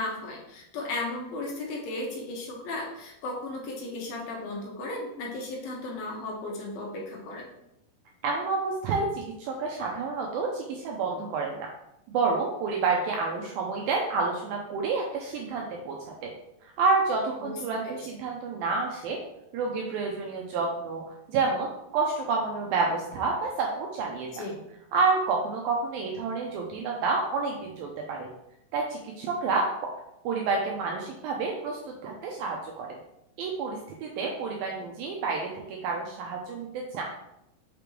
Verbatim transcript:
না হয়। তো এমন পরিস্থিতিতে চিকিৎসকরা কখনো কি চিকিৎসাটা বন্ধ করেন নাকি সিদ্ধান্ত না হওয়া পর্যন্ত অপেক্ষা করেন? এমন অবস্থায় চিকিৎসকরা সাধারণত চিকিৎসা বন্ধ করেন না, বরং পরিবারকে আরো সময় দেন আলোচনা করে একটা সিদ্ধান্তে পৌঁছাতে। আর যতক্ষণ বুঝতে চূড়ান্ত পেরেছি। সিদ্ধান্ত না আসে, রোগীর প্রয়োজনীয় যত্ন, যেমন কষ্ট কমানোর ব্যবস্থা বা সাপোর্ট চালিয়ে জি। যান। আর কখনো কখনো এই ধরনের জটিলতা অনেকদিন চলতে পারে, তাই চিকিৎসকরা প- পরিবারকে মানসিকভাবে প্রস্তুত থাকতে সাহায্য করেন। এই পরিস্থিতিতে পরিবার নিজেই বাইরে থেকে কারো সাহায্য নিতে চান।